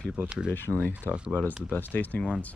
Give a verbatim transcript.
people traditionally talk about as the best tasting ones.